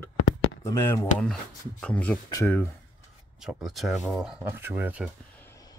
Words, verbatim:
the main one comes up to top of the turbo actuator,